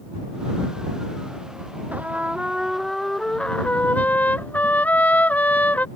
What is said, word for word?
(no speech)